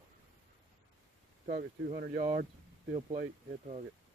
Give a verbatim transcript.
Target's two hundred yards, steel plate, head target.